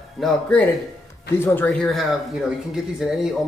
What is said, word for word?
Now, granted, these ones right here have, you know, you can get these in any